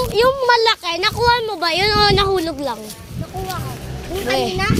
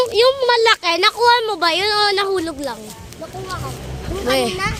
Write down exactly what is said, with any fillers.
Yung malaki, nakuha mo ba yun o nahulog lang? Nakuha ko. Yung kanina?